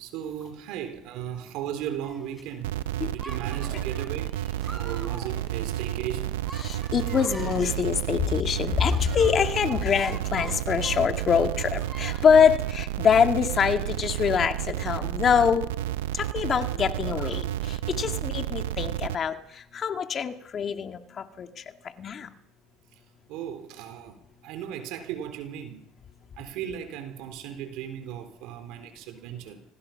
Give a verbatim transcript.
So, hi, uh, how was your long weekend? Did you manage to get away, or was it a staycation? It was mostly a staycation. Actually, I had grand plans for a short road trip, but then decided to just relax at home. Though, talking about getting away, it just made me think about how much I'm craving a proper trip right now. Oh, uh, I know exactly what you mean. I feel like I'm constantly dreaming of uh, my next adventure.